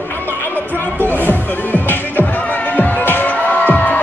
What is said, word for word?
I'm a, I'm a proud boy.